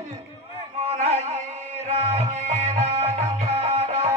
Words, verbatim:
(no speech)